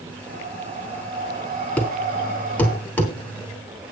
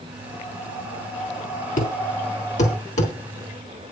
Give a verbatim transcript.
(no speech)